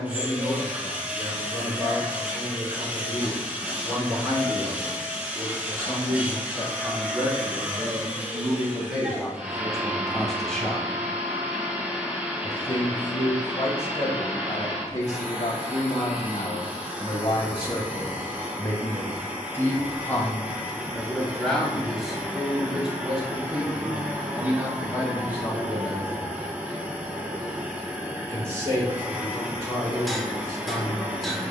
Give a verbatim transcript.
Heavy motor cars. You have to run about only a couple of wheels, one behind the other. For some reason, it started coming directly, and then moving the head out before it touched the shop. The thing flew quite steadily at a pace of about three miles an hour in a wide circle, making a deep hum that would have drowned his full rich voice completely had he not provided himself with a can say it if you don't try it.